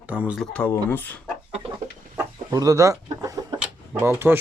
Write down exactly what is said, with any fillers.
Damızlık tavuğumuz. Burada da baltoş